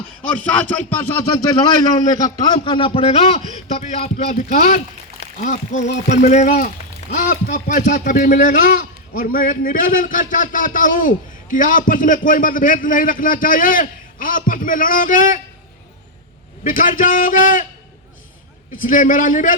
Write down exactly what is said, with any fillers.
और शासन प्रशासन से लड़ाई लड़ने का काम करना पड़ेगा, तभी आपका अधिकार आपको वापस मिलेगा, आपका पैसा तभी मिलेगा। और मैं एक निवेदन कर चाहता हूँ कि आपस में कोई मतभेद नहीं रखना चाहिए। आपस में लड़ोगे, बिखर जाओगे, इसलिए मेरा निवेदन